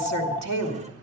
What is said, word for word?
certain tailor.